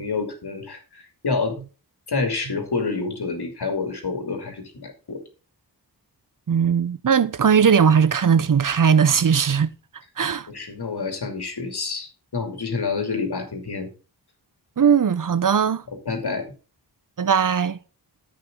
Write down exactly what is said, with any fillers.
朋友可能要暂时或者永久的离开我的时候，我都还是挺难过的。嗯，那关于这点我还是看得挺开的，其实。不是，那我要向你学习。那我们就先聊到这里吧，今天，嗯，好的，好，拜拜。拜拜。